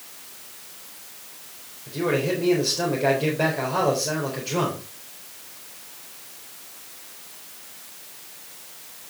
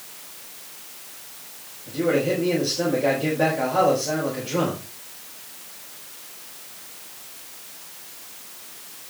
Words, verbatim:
If you were to hit me in the stomach, I'd give back a hollow sound like a drum.